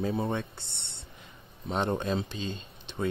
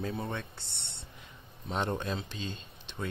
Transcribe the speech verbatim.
Memorex Model M P three